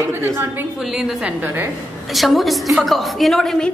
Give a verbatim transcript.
But they're not being fully in the center, right? Shamu, just fuck off. You know what I mean?